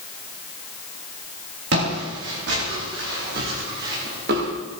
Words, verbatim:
(no speech)